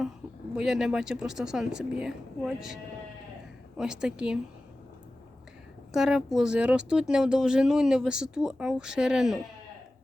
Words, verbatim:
бо я не бачу, просто сонце б'є в очі. Ось такі. Карапузи ростуть не в довжину і не в висоту, а в ширину.